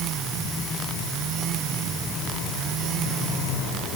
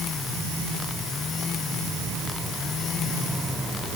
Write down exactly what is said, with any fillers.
(no speech)